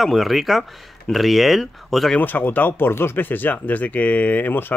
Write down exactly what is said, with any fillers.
muy rica. Riel, otra que hemos agotado por dos veces ya, desde que hemos